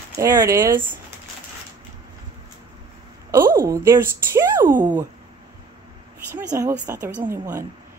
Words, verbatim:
There it is. Oh, there's two. For some reason, I always thought there was only one.